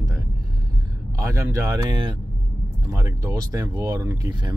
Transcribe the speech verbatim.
सकता है। आज हम जा रहे हैं, हमारे एक दोस्त हैं वो और उनकी फैमिली